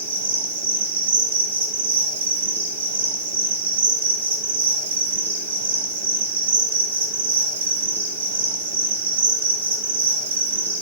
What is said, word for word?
(no speech)